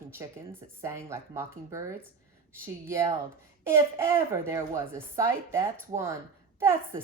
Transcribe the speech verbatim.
chickens that sang like mockingbirds. She yelled, "If ever there was a sight, that's one. That's the